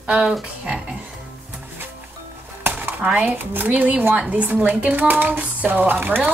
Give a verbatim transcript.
Okay. I really want these Lincoln logs, so I'm really